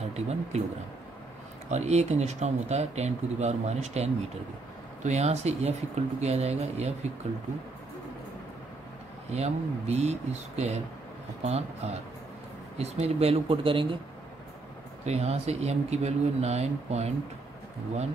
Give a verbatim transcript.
Thirty one kilogram और एक angstrom होता है ten to the power minus ten metre के। तो यहाँ से एफ इक्वल टू क्या आ जाएगा, F equal to M B square upon are. इसमें वैल्यू पुट करेंगे तो यहाँ से एम की वैल्यू है नाइन पॉइंट वन